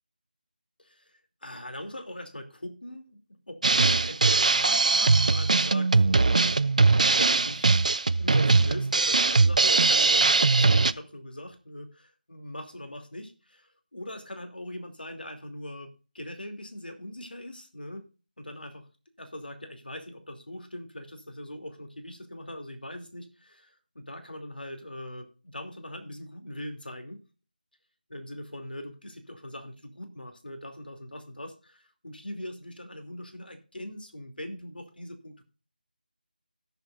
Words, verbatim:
Ah, da muss man auch erst mal gucken, ob man entweder das macht oder einfach sagt: „Ähm, ich wie du das willst, ist ja deine Sache, ich kann dir da nichts erzwingen. Ich habe es nur gesagt, äh, mach's oder mach's nicht.“ Oder es kann halt auch jemand sein, der einfach nur generell 'n bisschen sehr unsicher ist, ne, und dann einfach erst mal sagt: „Ja, ich weiß nicht, ob das so stimmt. Vielleicht ist das ja so auch schon okay, wie ich das gemacht habe. Also, ich weiß es nicht.“ Und da kann man dann halt äh, da muss man dann halt 'n bisschen guten Willen zeigen. Im Sinne von, ne, du es gibt ja auch schon Sachen, die du gut machst, ne? Das und das und das und das. Und hier wäre es natürlich dann eine wunderschöne Ergänzung, wenn du noch diese Punkte